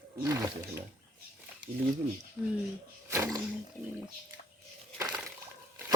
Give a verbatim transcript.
ini bisa lah. Ini pun. Hmm.